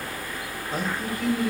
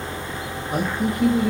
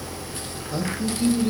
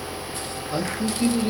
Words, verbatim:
I think